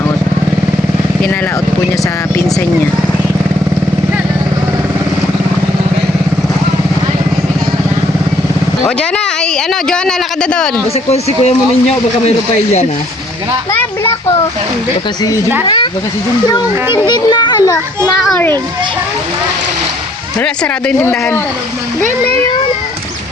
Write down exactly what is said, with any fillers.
Pinalaot po niya sa pinsan niya. O, Jana, ay ano, Joanna, lakad na doon. Basta kung si kuya mo ninyo, baka mayroon pa yan, ha? Babla ko. Baka si Jun, baka si Jun. Yung tindid na ano, na orange. Wala, sarado yung tindahan. Then, meron.